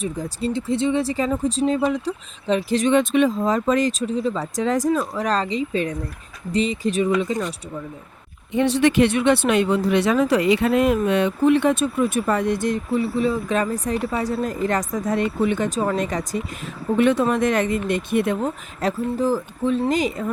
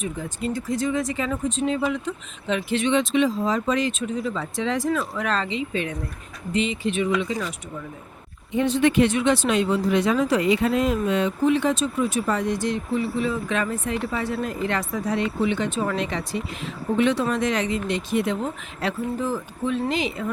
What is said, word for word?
খেজুর গাছ। কিন্তু খেজুর গাছে কেন খেজুর নেই বলো তো? কারণ খেজুর গাছগুলো হওয়ার পরে এই ছোটো ছোটো বাচ্চারা আছে না, ওরা আগেই পেড়ে নেয়, দিয়ে খেজুরগুলোকে নষ্ট করে দেয়। এখানে শুধু খেজুর গাছ নয় বন্ধুরা, জানো তো এখানে কুল গাছও প্রচুর পাওয়া যায়। যে কুলগুলো গ্রামের সাইডে পাওয়া যায় না, এই রাস্তার ধারে কুল গাছও অনেক আছে, ওগুলো তোমাদের একদিন দেখিয়ে দেবো। এখন তো কুল নেই, এখন